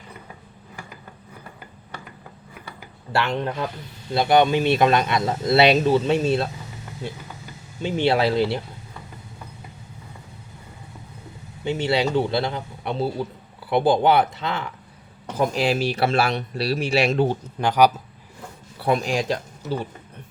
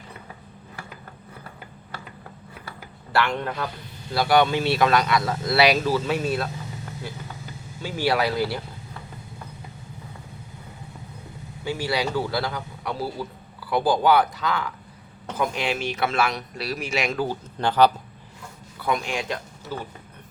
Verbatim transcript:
ดังนะครับแล้วก็ไม่มีกำลังอัดละแรงดูดไม่มีละเนี่ยไม่มีอะไรเลยเนี่ยไม่มีแรงดูดแล้วนะครับเอามืออุดเขาบอกว่าถ้าคอมแอร์มีกำลังหรือมีแรงดูดนะครับคอมแอร์จะดูด